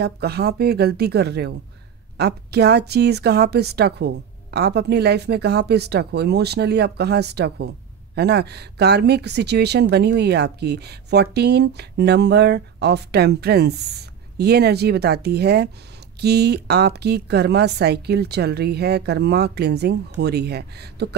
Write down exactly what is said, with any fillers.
आप कहाँ पे गलती कर रहे हो, आप क्या चीज़ कहाँ पे स्टक हो, आप अपनी लाइफ में कहाँ पे स्टक हो, इमोशनली आप कहाँ स्टक हो, है ना। कार्मिक सिचुएशन बनी हुई है आपकी। फोर्टीन नंबर ऑफ टेम्परेंस, ये एनर्जी बताती है कि आपकी कर्मा साइकिल चल रही है, कर्मा क्लिंजिंग हो रही है। तो